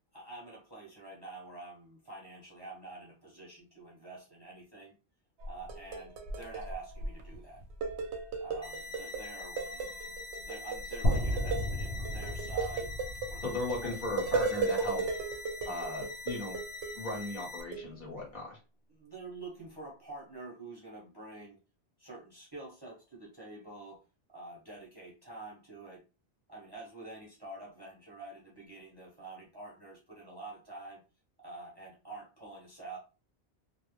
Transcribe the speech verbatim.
I'm in a place right now where I'm financially, I'm not in a position to invest in anything, uh, and they're not asking me to do that. Um, they're, they're, they're bringing investment in from their side. So they're looking for a partner to help, uh, you know, run the operations or whatnot. They're looking for a partner who's going to bring certain skill sets to the table, uh, dedicate time to it. I mean, as with any startup venture, right at the beginning, the founding partners put in a lot of time uh, and aren't pulling us out.